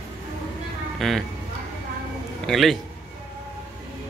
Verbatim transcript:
ừ. Ly